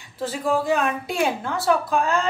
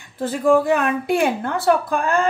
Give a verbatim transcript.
तुसीं कहोगे आंटी इन्ना सौखा है